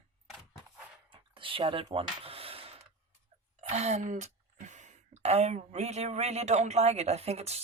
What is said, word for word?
the shattered one. And I really, really don't like it. I think it's